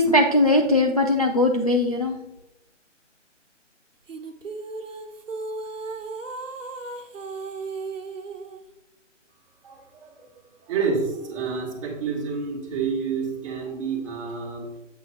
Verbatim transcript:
Speculative, but in a good way, you know. In a beautiful way. It is. Uh, speculative theories can be uh,